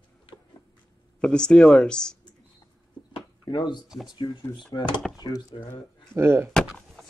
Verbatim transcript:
For the Steelers. You know it's, it's Juju Smith-Schuster, right? Yeah.